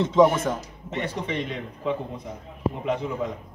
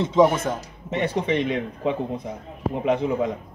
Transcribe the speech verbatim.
Toi comme ça. Mais est-ce qu'on fait élève quoi comme ça? Pour remplacer le pas là?